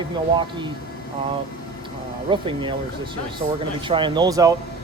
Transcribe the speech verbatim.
Milwaukee uh, uh, roofing nailers this year, so we're going to be trying those out.